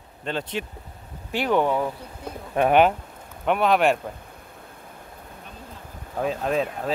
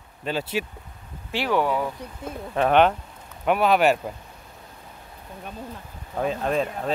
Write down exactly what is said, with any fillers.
De los chictigos. Ajá. Vamos a ver, pues. Pongamos una. A ver, a ver, a ver.